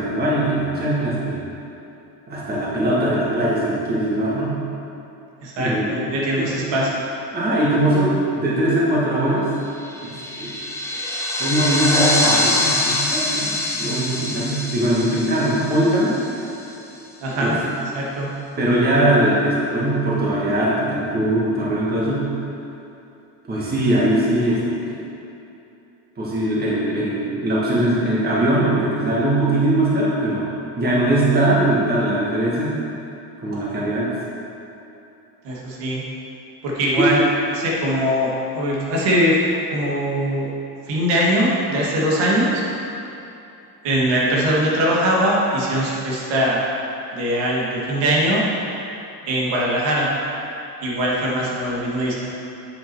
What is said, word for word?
Bueno, que le echan este, hasta la pelota de la playa, si la quieres llevar, ¿no? Exacto, Eh, ya tienes espacio. ajá, y como son de tres a cuatro horas, este, pues no, no se hace tan pesado, ¿no? Lo único que se hace, digo, en, en carro, ¿no? O en carro, Ajá, este, exacto. pero ya, este, por ejemplo, Puerto Vallarta, Cancún, Torreón, todo eso, pues sí, ahí sí, este, pues sí, el- el- el- la opción es el avión, aunque te salga un poquitín más caro, pero ya no es tan brutal la diferencia como la que había antes. Eso sí, porque Y, igual hace como, uy, hace como fin de año, de hace dos años, en la empresa donde trabajaba, hicieron su fiesta de, año- de fin de año en Guadalajara. Igual fue más o menos lo mismo y estaba